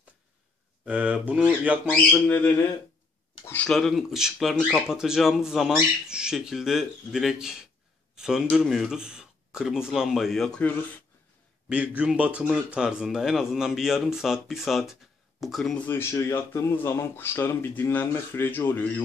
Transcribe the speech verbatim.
Ee, bunu yakmamızın nedeni kuşların ışıklarını kapatacağımız zaman şu şekilde direkt söndürmüyoruz. Kırmızı lambayı yakıyoruz. Bir gün batımı tarzında en azından bir yarım saat, bir saat bu kırmızı ışığı yaktığımız zaman kuşların bir dinlenme süreci oluyor.